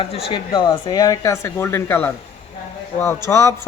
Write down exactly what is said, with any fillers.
যে শেপ দেওয়া আছে, এই আরেকটা আছে গোল্ডেন কালার। ওয়াও, সব